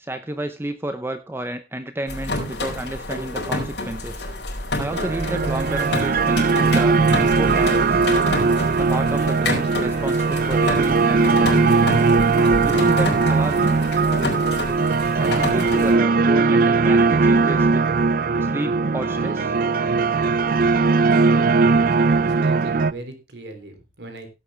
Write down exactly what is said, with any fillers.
sacrifice sleep for work or en- entertainment without understanding the consequences. I also read that long term safety is the prefrontal the part of the brain responsible for planning and memory. This is that alarming contribute to our poor mental health changes with sleep or stress. Yes, it makes me think very clearly when I